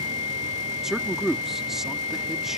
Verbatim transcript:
Certain groups sought the headship.